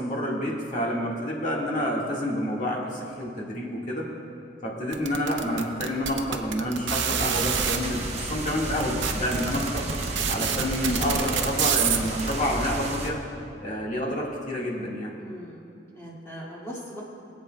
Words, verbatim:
برّه البيت، فلمّا ابتديت بقى إن أنا ألتزم بموضوع أكل صحّي وتدريب وكده، فابتديت إن أنا لأ، ما أنا محتاج إن أنا أفطر، وإن أنا مش هاشرب قهوة بس وأنزل، خصوصًا كمان القهوة باحبها إن أنا أشرب علشان أقدر أشربها، لإن لمّا أشربها على معدة فاضية آآ ليها أضرار كتيرة جدًا يعني. إمم، أنت خلّصت بقى.